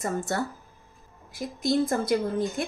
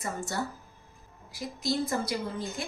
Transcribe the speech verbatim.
चमचा, असे तीन चमचे भरून इथे